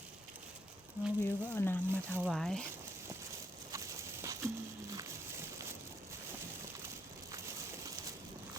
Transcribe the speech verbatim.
น้องวิวก็เอาน้ำมาถวาย